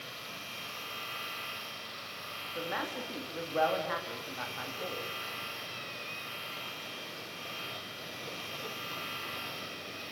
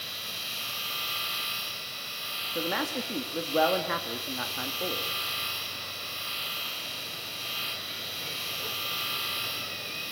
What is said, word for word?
So the Master Thief lives well and happily from that time forward.